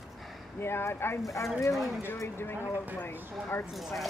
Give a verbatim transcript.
Yeah, I, I really enjoy doing all of my arts and science